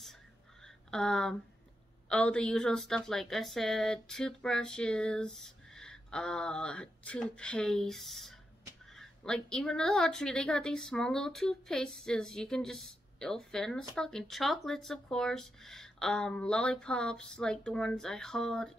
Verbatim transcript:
um, all the usual stuff, like I said, toothbrushes, uh, toothpaste. Like, even the Dollar Tree, they got these small little toothpastes. You can just, it'll fit in the stocking. Chocolates, of course. Um, lollipops, like the ones I hauled.